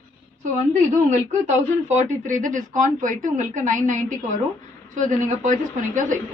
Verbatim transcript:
So வந்து இது உங்களுக்கு தௌசண்ட் ஃபார்ட்டி த்ரீ இது டிஸ்கவுண்ட் போயிட்டு உங்களுக்கு நைன் நைன்ட்டிக்கு வரும். ஸோ இதை நீங்கள் பர்ச்சேஸ் பண்ணிக்கலாம். ஸோ